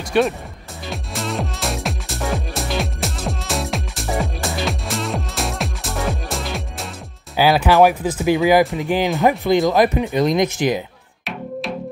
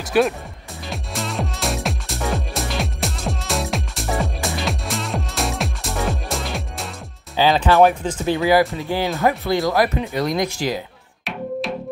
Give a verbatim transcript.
It's good. And I can't wait for this to be reopened again. Hopefully it'll open early next year.